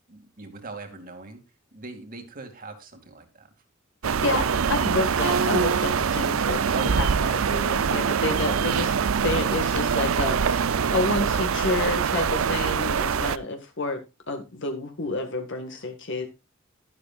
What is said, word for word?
you without ever knowing, they they could have something like that. Yeah, I can work that. I work that too. They'll have to agree with me, but they don't. They just. They. It's just like a a one teacher type of thing uh, for uh, the whoever brings their kid.